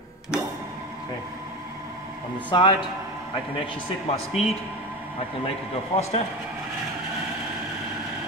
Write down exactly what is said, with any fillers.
Okay. On the side, I can actually set my speed. I can make it go faster.